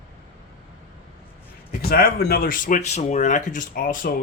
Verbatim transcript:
Because I have another Switch somewhere, and I could just also